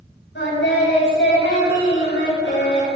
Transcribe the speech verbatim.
On the